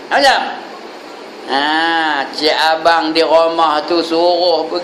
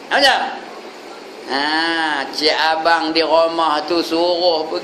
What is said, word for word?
Macam? Ha, cik abang di rumah tu suruh